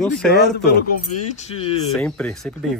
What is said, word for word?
Tudo certo. Obrigado pelo convite. Sempre, sempre bem-vindo.